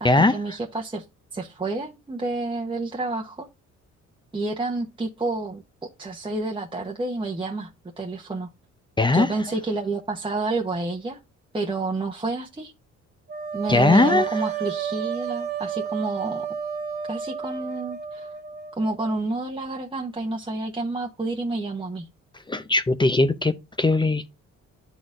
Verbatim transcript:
hasta que ¿Ya? mi jefa se, se fue de- del trabajo y eran tipo pucha, seis de la tarde y me llama por teléfono. Yo ¿Ya? pensé que le había pasado algo a ella, pero no fue así. Me, me ¿Ya? llamó como afligida, así como casi con, como con un nudo en la garganta y no sabía a quién más acudir y me llamó a mí. Chute, ¿qué, qué, qué?